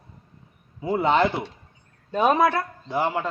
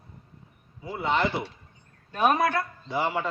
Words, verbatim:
હું લાવ્યો તો દવા માટે દવા માટે